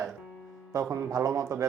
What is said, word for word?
তখন ভালো মতো